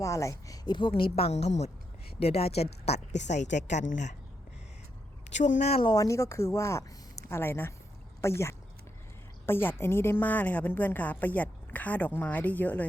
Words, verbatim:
ว่าอะไรไอ้พวกนี้บังเขาหมดเดี๋ยวดาจะตัดไปใส่แจกันค่ะช่วงหน้าร้อนนี่ก็คือว่าอะไรนะประหยัดประหยัดอันนี้ได้มากเลยค่ะเพื่อนๆค่ะประหยัดค่าดอกไม้ได้เยอะเลย